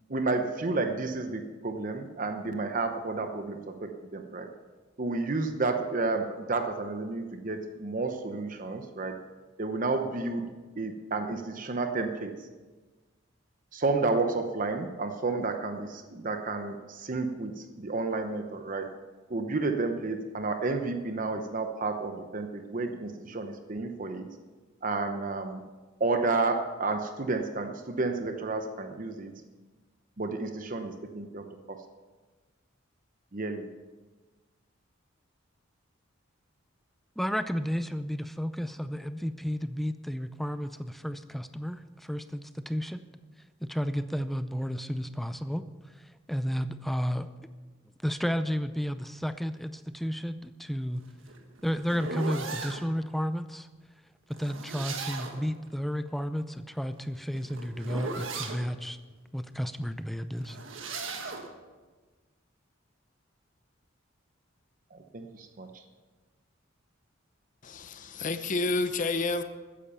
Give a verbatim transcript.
we might feel like this is the problem, and they might have other problems affecting them, right? So we use that uh, that as an avenue to get more solutions, right? They will now build a, an institutional template, some that works offline and some that can be that can sync with the online method, right? So we build a template, and our M V P now is now part of the template where the institution is paying for it, and um, other and students can students lecturers can use it, but the institution is taking care of the cost yearly. My recommendation would be to focus on the M V P to meet the requirements of the first customer, the first institution, and try to get them on board as soon as possible. And then uh, the strategy would be on the second institution to, they're, they're going to come in with additional requirements, but then try to meet their requirements and try to phase in your development to match what the customer demand is. Thank you so much. Thank you, J M.